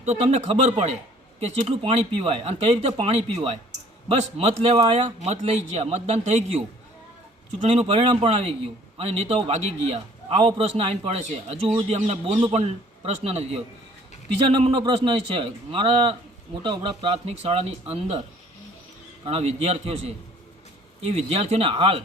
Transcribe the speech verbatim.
તો તમને ખબર પડે કે કેટલું પાણી પીવાય અને કઈ રીતે પાણી પીવાય. બસ મત લેવા આવ્યા, મત લઈ ગયા, મતદાન થઈ ગયું, ચૂંટણીનું પરિણામ પણ આવી ગયું અને નેતાઓ ભાગી ગયા. આવો પ્રશ્ન આવીને પડે છે. હજુ સુધી અમને બોરનું પણ પ્રશ્ન નથી થયો. ત્રીજા નંબરનો પ્રશ્ન એ છે, મારા મોટા ઉબડા પ્રાથમિક શાળાની અંદર ઘણા વિદ્યાર્થીઓ છે. એ વિદ્યાર્થીઓને હાલ